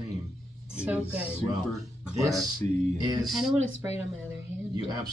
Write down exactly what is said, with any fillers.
So good. Super classy. This is. I kind of want to spray it on my other hand. You absolutely.